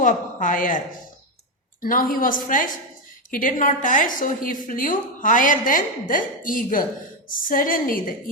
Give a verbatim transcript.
up higher. Now he was fresh. He did not tire, so he flew higher than the eagle. Suddenly the